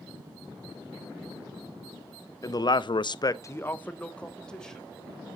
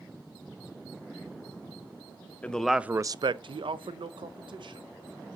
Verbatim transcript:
In the latter respect, he offered no competition.